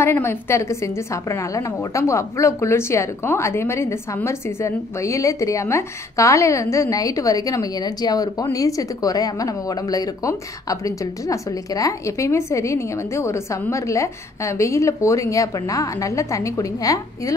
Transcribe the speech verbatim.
மாதிரி நம்ம இஃப்தாருக்கு செஞ்சு சாப்பிட்றனால நம்ம உடம்பு அவ்வளோ குளிர்ச்சியாக இருக்கும். அதே மாதிரி இந்த சம்மர் சீசன் வெயிலே தெரியாமல் காலையிலேருந்து நைட்டு வரைக்கும் நம்ம எனர்ஜியாகவும் இருப்போம், நீர்ச்சத்து குறையாமல் நம்ம உடம்புல இருக்கும் அப்படின்னு சொல்லிட்டு நான் சொல்லிக்கிறேன். எப்பயுமே சரி, நீங்கள் வந்து ஒரு சம்மரில் வெயிலில் போகிறீங்க அப்படின்னா நல்லா தண்ணி குடிங்க. இதில்